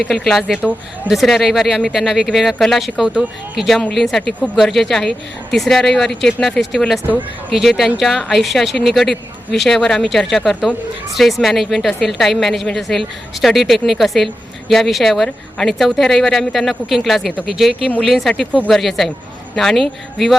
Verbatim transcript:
Class देतो। दुसऱ्या रविवारी आम्ही त्यांना वेगवेगळ्या कला शिकवतो की ज्या मुलींसाठी खूप गरजेचे आहे। तिसऱ्या रविवारी चेतना फेस्टिवल असतो की जे त्यांच्या आयुष्याशी निगडित विषयावर आम्ही चर्चा करतो। स्ट्रेस मॅनेजमेंट असेल, टाईम मॅनेजमेंट असेल, स्टडी टेक्निक असेल या विषयावर। आणि चौथ्या रविवारी आम्ही त्यांना कुकिंग क्लास घेतो की जे की मुलींसाठी खूप गरजेचं आहे। आणि विवाह